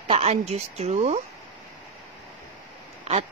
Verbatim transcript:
pewartaan justru